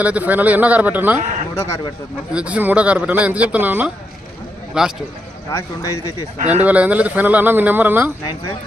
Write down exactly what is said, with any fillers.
అయితే ఫైనల్ ఎన్నో కారు పెట్టన్నా? మూడో కారు పెట్టున్నా. ఇది వచ్చేసి మూడో కారు పెట్టన్నా. ఎంత చెప్తున్నావు అన్న? లాస్ట్ లాస్ట్ రెండు వేల ఐదు అయితే ఫైనల్ అన్న. మీ నెంబర్ అన్న? Nine five